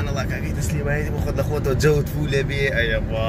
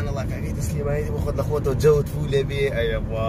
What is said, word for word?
والله كاكيت سليماني تبغى خذ لخوته جو تفوله به. اي